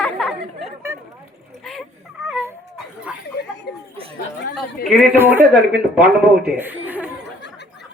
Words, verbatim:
కిరీటం ఒకటే దాని మీద బండం ఒకటే.